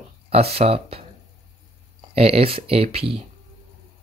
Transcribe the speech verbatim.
ASAP, A S A P